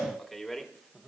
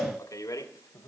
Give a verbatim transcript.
Okay, you ready?